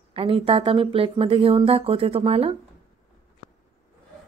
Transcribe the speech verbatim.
आणि इथं आता मी प्लेटमध्ये घेऊन दाखवते तुम्हाला.